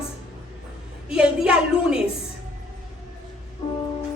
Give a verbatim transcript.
Y el día lunes